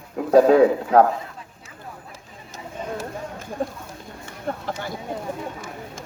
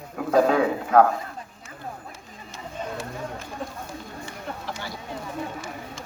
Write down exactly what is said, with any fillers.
ลุงจันเดชครับ